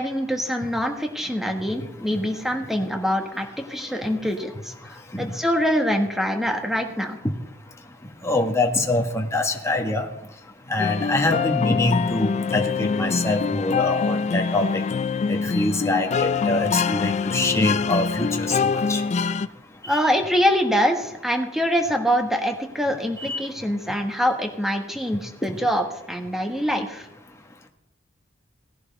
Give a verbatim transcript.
Diving into some non-fiction again, maybe something about artificial intelligence. It's so relevant right now. Right now. Oh, that's a fantastic idea. And I have been meaning to educate myself more uh, on that topic. It feels like it, uh, it's going to shape our future so much. Uh, it really does. I'm curious about the ethical implications and how it might change the jobs and daily life.